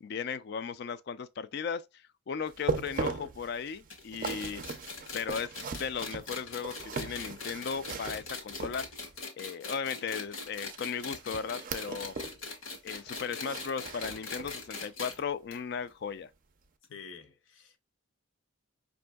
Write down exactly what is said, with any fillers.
viene, jugamos unas cuantas partidas, uno que otro enojo por ahí, y pero es de los mejores juegos que tiene Nintendo para esa consola. Eh, obviamente eh, con mi gusto, ¿verdad? Pero el Super Smash Bros. Para Nintendo sesenta y cuatro, una joya. Sí.